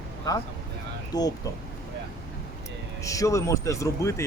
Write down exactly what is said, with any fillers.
Так? Тобто, що ви можете зробити?